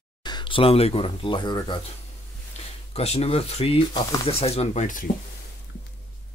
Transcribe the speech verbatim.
Assalamu alaikum warahmatullahi wabarakatuh. Question number three of exercise one point three.